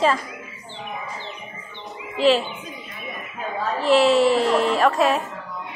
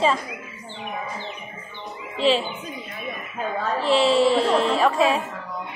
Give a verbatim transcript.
这样，耶耶 ，OK。